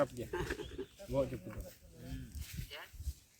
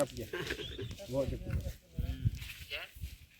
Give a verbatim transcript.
Bawa je.